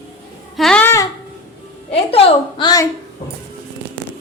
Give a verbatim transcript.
হ্যাঁ এই তো আয়।